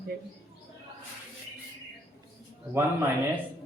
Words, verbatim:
one minus